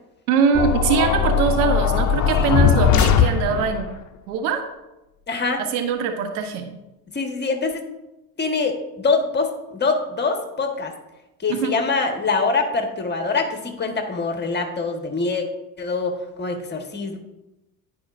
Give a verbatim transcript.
Mm, sí, anda por todos lados, ¿no? Creo que apenas lo vi que andaba en Cuba Ajá. haciendo un reportaje. Sí, sí, sí. Entonces tiene dos, pos- do- dos podcasts que se Ujú. llama La Hora Perturbadora, que sí cuenta como relatos de miedo, como exorcismo